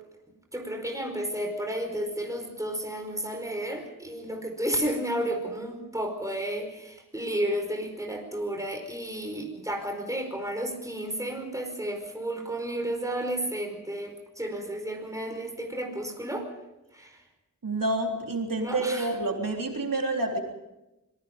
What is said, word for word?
Yo creo que yo empecé por ahí desde los doce años a leer y lo que tú dices me abrió como un poco de libros de literatura y ya cuando llegué como a los quince empecé full con libros de adolescente. Yo no sé si alguna vez leíste Crepúsculo. No, intenté ¿no? leerlo. Me vi primero la película